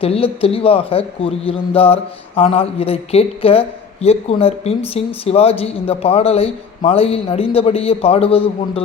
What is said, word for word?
தெள்ள தெளிவாக கூறியிருந்தார். ஆனால் இதை கேட்க இயக்குனர் பீம்சிங், சிவாஜி இந்த பாடலை மலையில் நடிந்தபடியே பாடுவது போன்று